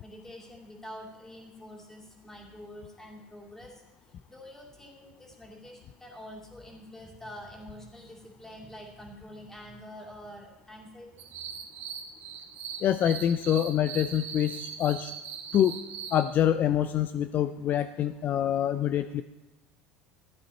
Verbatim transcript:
meditation without reinforces my goals and progress. Do you think this meditation can also influence the emotional discipline like controlling anger or anxiety? Yes, I think so. Meditation teaches us to observe emotions without reacting uh, immediately.